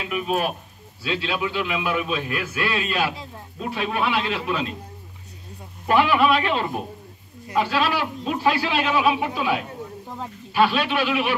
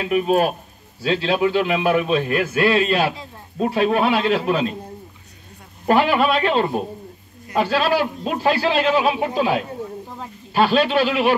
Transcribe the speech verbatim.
হইব যে জিলা পরিষদের মেম্বার হইব হে যে এরিয়াত বুট পাইব ওখান আগে দেখবো না নি ওখানের কাম আগে করবো আর যেখানে বুট পাইছে না এখানে কাম করতো নাই থাকলে দৌড়াদৌড়ি করবো